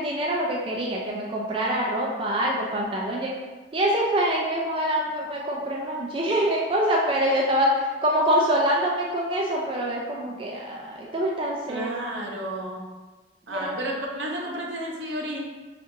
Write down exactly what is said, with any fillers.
dinero lo que quería, que me comprara ropa, algo, pantalones. Y ese fue ahí mismo, me, me compré unos jeans y cosas, pero yo estaba como consolándome con eso, pero es como que, ay, tú me estás haciendo. Claro. Ah, pero ¿por qué no te compraste el C D?